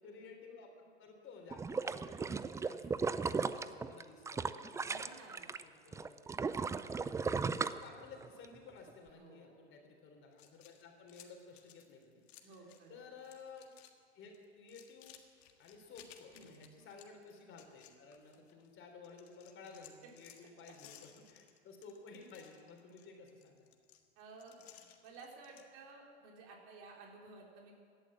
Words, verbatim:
creative आपण करतो संधी पण असते म्हणा की आपण काहीतरी करून दाखवतो जर आपण एवढं कष्ट घेत नाही तर हे क्रिएटिव्ह आणि सोपं ह्याची सांगड कशी घालता येईल कारण आता तुमच्या अनुभवाने तुम्हाला कळालं क्रिएटिव्ह पाहिजे तर सोपंही पाहिजे मग तुम्ही ते कसं सांगा मला असं वाटतं म्हणजे आता या अनुभवात मी